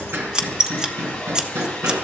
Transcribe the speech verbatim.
(no speech)